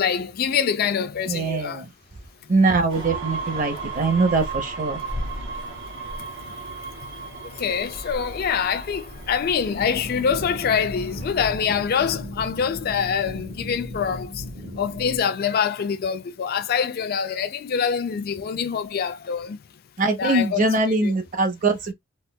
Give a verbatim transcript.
like giving the kind of person you Yeah. are. No, I would definitely like it. I know that for sure. Okay, so yeah, I think I mean I should also try this. Look at me, I'm just I'm just um, giving prompts of things I've never actually done before. Aside journaling, I think journaling is the only hobby I've done I that I think got to do. journaling has got to